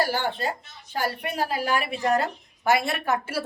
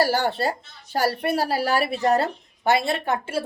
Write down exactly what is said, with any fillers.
അല്ല, പക്ഷെ ഷെൽഫിൽ എന്ന് പറഞ്ഞാൽ എല്ലാവരും വിചാരം ഭയങ്കര കട്ടിൽ